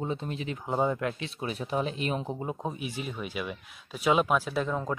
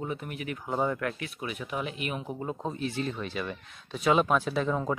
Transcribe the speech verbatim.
গুলো তুমি যদি ভালোভাবে প্র্যাকটিস করেছো তাহলে এই অঙ্কগুলো খুব ইজিলি হয়ে যাবে। তো চলো পাঁচের দাগের অঙ্কটা